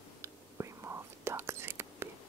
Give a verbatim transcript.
remove toxic bits.